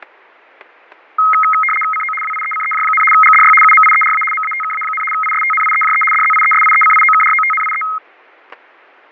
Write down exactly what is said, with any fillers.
(no speech)